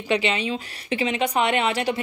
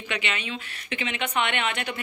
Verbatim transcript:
करके आई हूँ क्योंकि मैंने कहा सारे आ जाएँ तो